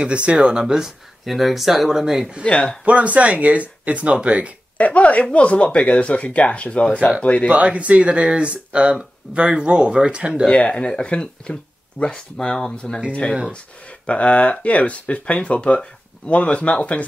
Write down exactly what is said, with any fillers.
of the serial numbers, you know exactly what I mean. Yeah. What I'm saying is, it's not big. It, well, it was a lot bigger. There's like a gash as well. Okay. It's that bleeding. But I can see that it is um, very raw, very tender. Yeah, and it, I can I can rest my arms on any yeah. tables. But uh, yeah, it was it was painful. But one of the most metal things